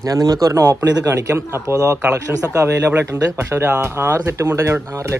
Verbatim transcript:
ഞാൻ നിങ്ങൾക്ക് ഒരെണ്ണം ഓപ്പൺ ചെയ്ത് കാണിക്കാം. അപ്പോൾ അതോ കളക്ഷൻസൊക്കെ അവൈലബിൾ ആയിട്ടുണ്ട്. പക്ഷേ ഒരു ആറ് സെറ്റ് മുണ്ട് ആറ്